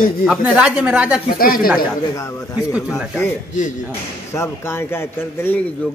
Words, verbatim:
अपने राज्य में राजा किसको चुनना चाहते हैं? किसको चुनना चाहते हैं? जी जी सब काय काय कर देंगे जो